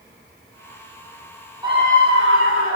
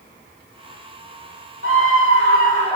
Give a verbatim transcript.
(no speech)